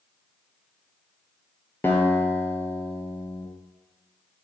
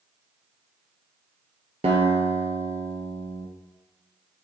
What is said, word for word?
(no speech)